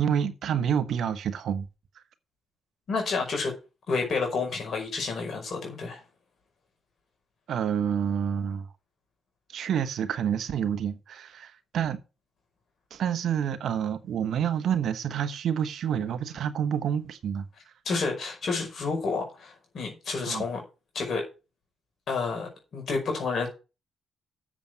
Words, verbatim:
因为他没有必要去偷。那这样就是违背了公平和一致性的原则，对不对？呃，确实可能是有点，但但是呃，我们要论的是他虚不虚伪，而不是他公不公平啊。就是就是，如果你就是嗯从这个呃，你对不同的人